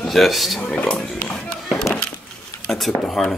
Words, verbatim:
Just, let me go and do that. I took the harness